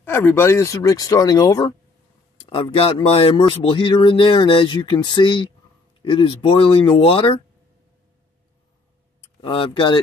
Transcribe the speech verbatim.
Hi everybody, this is Rick starting over. I've got my immersible heater in there, and as you can see, it is boiling the water. I've got it